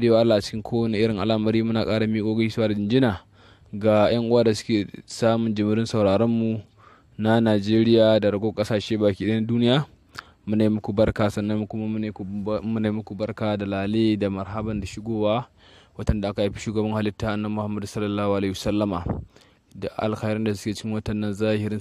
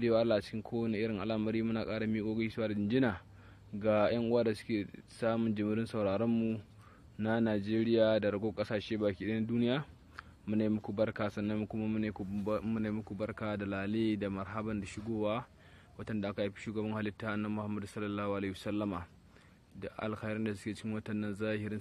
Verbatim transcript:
da Allah cikin kowane irin al'amari muna ƙara miƙo gaisuwa da jinjina ga 'yan uwa da suke samun jimirin sauraron mu na Najeriya da rago ƙasashe baki ɗayan duniya. Muna yi muku barka, sannan kuma muna yi muku barka da lale da marhaban da shigowa watan da aka haifi shugaban halitta annabi Muhammad sallallahu alaihi wasallama, da alkhairin da suke cikin watan nan zahirin